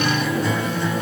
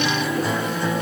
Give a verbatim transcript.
(no speech)